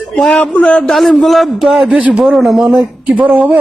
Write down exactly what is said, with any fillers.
ভাই আপনার ডালিম গুলা বেশি বড় না, মানে কি বড় হবে?